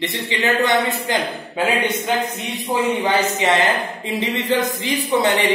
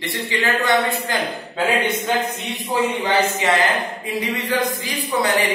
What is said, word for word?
This is clear to every student. मैंने destruct series को ही revise किया है, इंडिविजुअल सीरीज को मैंने